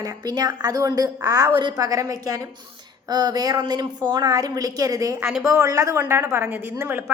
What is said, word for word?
പിന്നെ അതുകൊണ്ട് ആ ഒരു പകരം വയ്ക്കാനും വേറൊന്നിനും ഫോൺ ആരും വിളിക്കരുതേ. അനുഭവം ഉള്ളത് കൊണ്ടാണ് പറഞ്ഞത്. ഇന്ന് വെളുപ്പാ